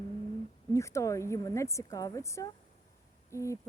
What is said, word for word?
ніхто їм не цікавиться. І